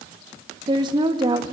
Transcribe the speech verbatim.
There's no doubt